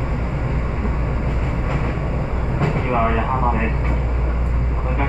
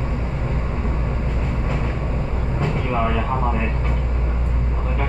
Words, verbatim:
次は矢浜です。